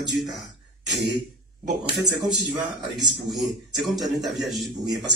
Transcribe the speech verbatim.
Dieu t'a créé. Bon, en fait, c'est comme si tu vas à l'église pour rien. C'est comme tu as donné ta vie à Jésus pour rien. Parce